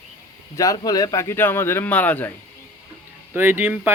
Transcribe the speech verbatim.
যার ফলে পাখিটা আমাদের মারা যায়। তো এই ডিম